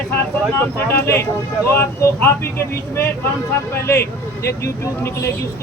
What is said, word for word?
साथ नाम से डाले तो आपको आप ही के बीच में पाँच साल पहले एक यूट्यूब निकलेगी।